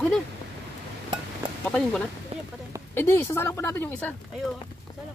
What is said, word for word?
Pwede. Patayin ko na. Ayun, patayin. Eh di, sasalang pa natin yung isa. Ayun.